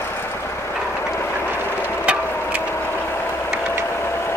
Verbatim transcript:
(no speech)